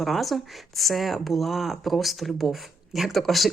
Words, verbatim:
разу це була просто любов. Як то кажуть,